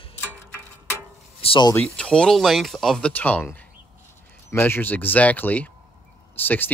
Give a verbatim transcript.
So the total length of the tongue measures exactly sixty